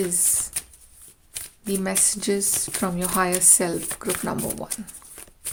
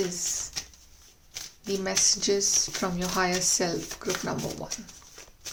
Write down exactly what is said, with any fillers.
is the messages from your higher self, group number one.